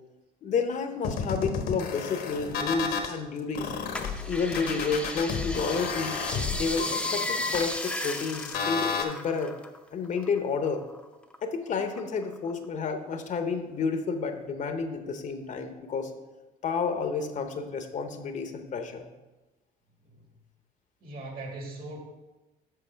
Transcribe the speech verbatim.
Their life must have been full of discipline, rules, and duty. Even though they were close to royalty, they were expected to follow strict routines, stay with the emperor, and maintain order. I think life inside the force must have, must have been beautiful but demanding at the same time because power always comes with responsibilities and pressure. Yeah, that is so